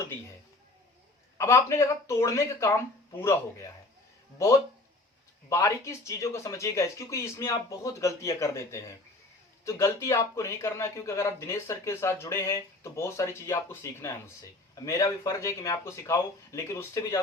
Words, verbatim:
दी है। अब आपने देखा तोड़ने का काम पूरा हो गया है। बहुत बारीकी से चीजों को समझिएगा, क्योंकि इसमें आप बहुत गलतियां कर देते हैं। तो गलती आपको नहीं करना, क्योंकि अगर आप दिनेश सर के साथ जुड़े हैं तो बहुत सारी चीजें आपको सीखना है मुझसे। मेरा भी फर्ज है कि मैं आपको सिखाऊं, लेकिन उससे भी ज्यादा